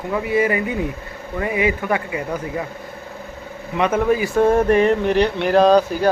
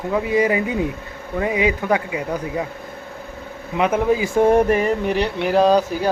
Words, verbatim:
ਕਹੂੰਗਾ ਵੀ ਇਹ ਰਹਿੰਦੀ ਨਹੀਂ, ਉਹਨੇ ਇਹ ਇੱਥੋਂ ਤੱਕ ਕਹਿਤਾ ਸੀਗਾ। ਮਤਲਬ ਇਸ ਦੇ ਮੇਰੇ ਮੇਰਾ ਸੀਗਾ